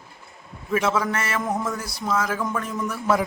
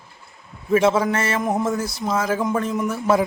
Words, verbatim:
വിട പറഞ്ഞ മുഹമ്മദിന് സ്മാരകം പണിയുമെന്ന് മര